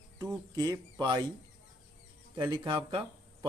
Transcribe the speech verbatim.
to के पाई क्या लिखा आपका